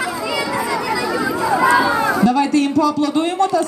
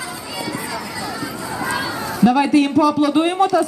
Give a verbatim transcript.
Давайте їм поаплодуємо та